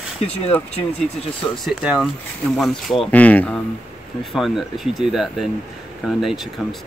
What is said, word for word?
gives you an opportunity to just sort of sit down in one spot. Mm. Um, we find that if you do that, then kind of nature comes